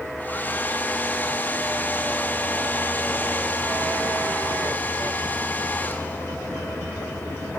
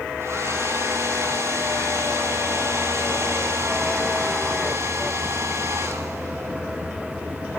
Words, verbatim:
(no speech)